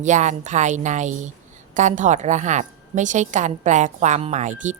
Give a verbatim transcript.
ญาณภายในการถอดรหัสไม่ใช่การแปลความหมายที่